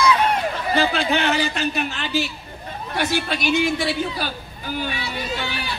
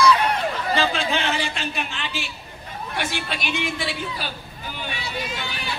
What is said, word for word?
Napaghahalatan kang adik. Kasi pag ini-interview ka, um,